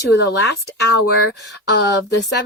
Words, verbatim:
to the last hour of the seven